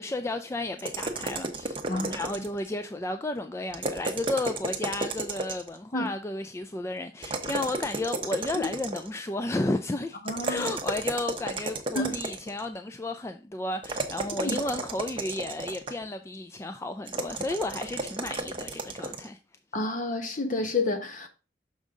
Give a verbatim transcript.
社交圈也被打开了，嗯、然后就会接触到各种各样有来自各个国家、各个文化、嗯、各个习俗的人。因为我感觉我越来越能说了，所以我就感觉我比以前要能说很多，然后我英文口语也也变了，比以前好很多，所以我还是挺满意的这个状态。哦，是的，是的。